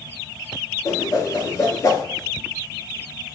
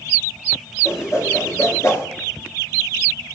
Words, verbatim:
(no speech)